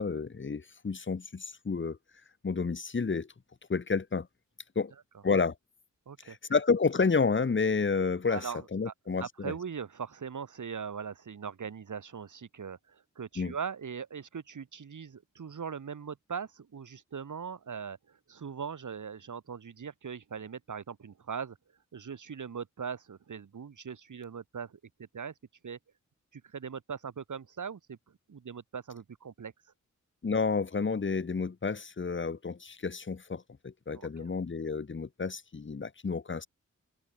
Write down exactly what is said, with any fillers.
heu et fouille son dessus-dessous, heu, mon domicile et trou pour trouver le calepin. Donc D'accord. voilà. OK. C'est un peu contraignant, hein, mais heu, voilà, ça a Alors, tendance a à me après rassurer. oui, heu, forcément, c'est, heu, voilà, c'est une organisation aussi que que tu Mmh. as et est-ce que tu utilises toujours le même mot de passe ou justement, heu, souvent j'ai j'ai entendu dire qu'il fallait mettre par exemple une phrase: «Je suis le mot de passe Facebook, je suis le mot de passe» et cetera. Est-ce que tu fais tu crées des mots de passe un peu comme ça ou c'est p ou des mots de passe un peu plus complexes? Non, vraiment des des mots de passe, heu, à authentification forte, en fait, OK. véritablement des, heu, des mots de passe qui, bah, qui n'ont aucun